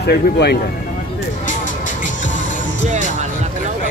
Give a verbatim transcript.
Selfie point है।